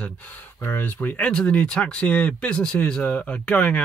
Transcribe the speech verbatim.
Whereas we enter the new tax year, businesses are, are going out